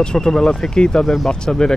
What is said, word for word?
ছোটবেলা থেকেই তাদের বাচ্চাদের